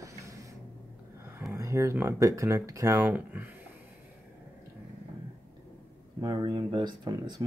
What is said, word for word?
Uh, here's my BitConnect account. My reinvest from this